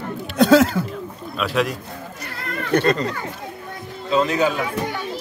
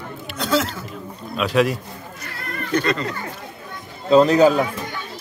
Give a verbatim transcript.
ਅੱਛਾ ਜੀ ਕਦੋਂ ਦੀ ਗੱਲ ਆ?